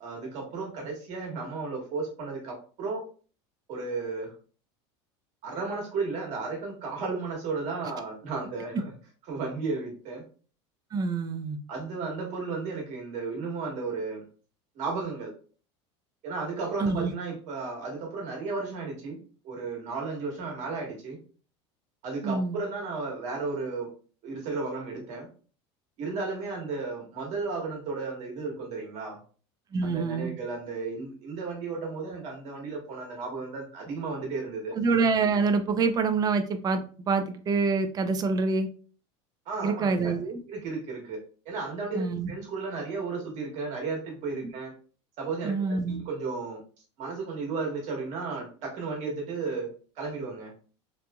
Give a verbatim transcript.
அதுக்கப்புறம் கடைசியா எங்க அம்மா அவள ஃபோர்ஸ் பண்ணதுக்கு அப்புறம், ஒரு அரை மனசு கூட இல்ல. அந்த அரைக்கும் கால் மனசோட தான் நான் அந்த வங்கிய வித்தேன். ம். அது அந்த பொருள் வந்து எனக்கு இந்த இன்னமும் அந்த ஒரு ஞாபகங்கள். ஏன்னா, அதுக்கப்புறம் வந்து ஆமா. பார்த்தீங்கன்னா, இப்ப அதுக்கப்புறம் நெறைய வருஷம் ஆயிடுச்சு. ஒரு நாலு, அஞ்சு வருஷம் மேல ஆயிடுச்சு. ம். அதுக்கப்புறம் தான் நான் வேற ஒரு இருசக்கர வாகனம் எடுத்தேன். இருந்தாலுமே அந்த முதல் வாகனத்தோட அந்த இது இருக்கும் தெரியுங்களா? அந்த ம். நினைவுகள், அந்த இந் இந்த வண்டி ஓட்டும்போது எனக்கு அந்த வண்டியில போன அந்த ஞாபகம் தான் அதிகமா வந்துட்டே இருந்தது. அதோட அதோட புகைப்படம்லாம் வச்சு பாத் பார்த்துக்கிட்டு கத சொல்றி ஆ இருக்கா ஆமாங்க. ஏதாவது? இருக்கு, இருக்கு, இருக்கு. ஏன்னா அந்த வண்டியில ம். ஃபிரெண்ட்ஸ் கூடலாம் நெறைய ஊர சுத்தியிருக்கேன். நெறைய இடத்துக்கு போயிருக்கேன். சப்போஸ் எனக்கு ம். கொஞ்சம் மனசு கொஞ்சம் இதுவா இருந்துச்சு அப்டின்னா, டக்குனு வண்டி எடுத்துட்டு கெளம்பிடுவேங்க.